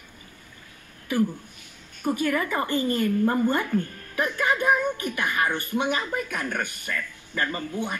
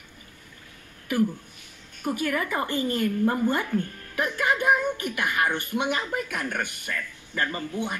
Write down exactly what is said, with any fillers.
Tunggu, kukira kau ingin membuat mie. Terkadang kita harus mengabaikan resep dan membuat